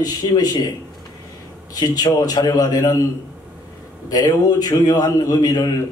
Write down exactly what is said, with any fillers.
심의시 기초 자료가 되는 매우 중요한 의미를